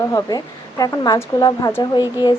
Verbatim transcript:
হবে। এখন মাছগুলো ভাজা হয়ে গিয়েছে।